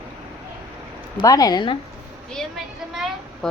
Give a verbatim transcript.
బాగానేనా